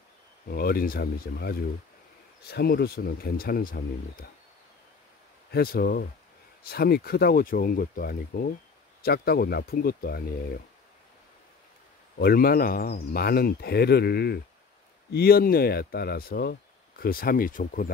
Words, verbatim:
어린 삶이지만 아주 삶으로서는 괜찮은 삶입니다. 해서 삶이 크다고 좋은 것도 아니고 작다고 나쁜 것도 아니에요. 얼마나 많은 대를 이었느냐에 따라서 그 삶이 좋고